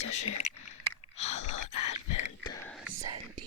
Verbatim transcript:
就是 Hollow Advent 的 三 D